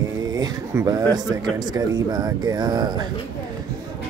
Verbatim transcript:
बस सेकंड्स करीब आ गया।